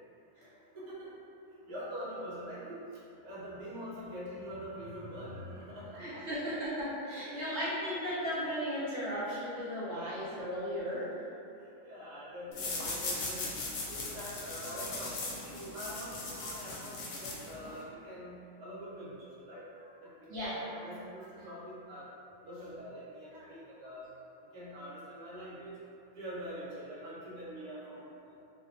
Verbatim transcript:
You're the lucky person. I think uh, the name also getting you are the favorite one. No, I think that the funny interruption with the lies earlier. Yeah, definitely. You know, even even that uh, in my house, in my house, like uh, we can uh, local cultures, right? Like we Yeah. uh, we are supposed to talk with uh, local guy. Like me actually, like uh, you can understand my language, real dialect, like Ankit and Mia from